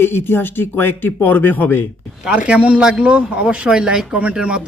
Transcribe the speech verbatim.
এই ইতিহাসটি কয়েকটি পর্বে হবে। কার কেমন লাগলো অবশ্যই লাইক কমেন্টের মাধ্যমে